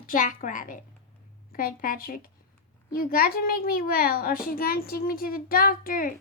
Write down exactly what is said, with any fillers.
Jackrabbit, cried Patrick. You got to make me well, or she's going to take me to the doctor,